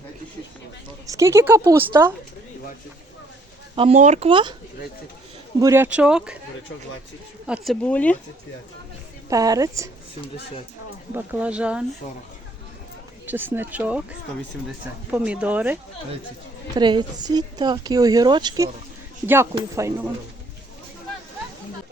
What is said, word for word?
Скільки капуста? двадцять. А морква? тридцять. Бурячок? Бурячок двадцять. А цибулі? двадцять п'ять. Перець? сімдесят. Баклажан? сорок. Чесничок? сто вісімдесят. Помідори? тридцять. тридцять. Так, і огірочки? сорок. Дякую, файно вам.